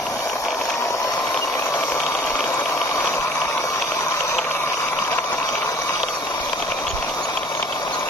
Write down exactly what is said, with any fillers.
(no speech)